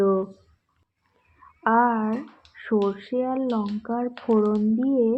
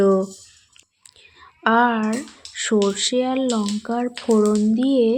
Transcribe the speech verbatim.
আর সর্ষে আর লঙ্কার ফোড়ন দিয়ে